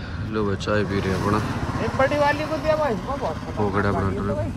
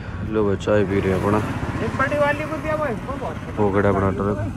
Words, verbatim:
लो चाय पी रहे हैं अपना, एक बड़ी वाली को दिया भाई, वो बड़ा टमाटर